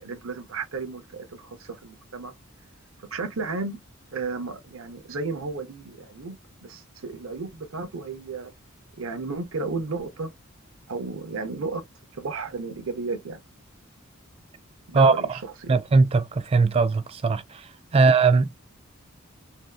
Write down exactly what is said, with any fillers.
اللي انتوا لازم تحترموا الفئات الخاصه في المجتمع. فبشكل عام يعني زي ما هو ليه عيوب، بس العيوب بتاعته هي يعني ممكن اقول نقطه او يعني نقط في بحر من الايجابيات يعني. ده رايي اه الشخصي لا، يعني. فهمتك فهمت قصدك الصراحة.